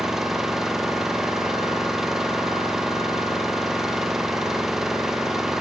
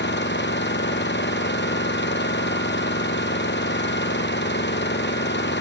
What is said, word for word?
(no speech)